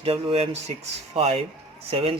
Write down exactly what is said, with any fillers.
W M six five seven